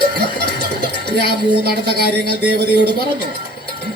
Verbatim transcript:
രാമു നടന്ന കാര്യങ്ങൾ ദേവതയോട് പറഞ്ഞു.